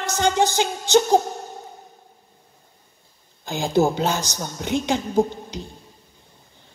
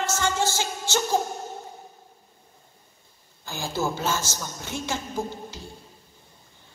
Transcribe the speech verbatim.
saja sing cukup. Ayat dua belas memberikan bukti